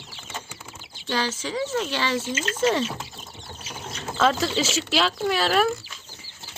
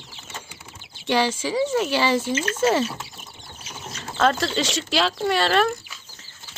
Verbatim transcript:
Gelsenize, gelsenize. Artık ışık yakmıyorum.